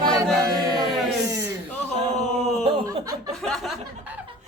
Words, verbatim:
Bangladesh.